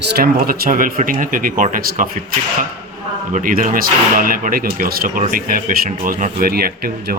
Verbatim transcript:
stem बहुत अच्छा well fitting है क्योंकि कॉर्टेक्स काफ़ी थिक था, बट इधर हमें स्क्रू डालने पड़े क्योंकि ऑस्टियोपोरोटिक है, patient was not very active जब